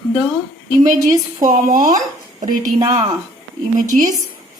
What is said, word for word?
The image is formed on retina. Image is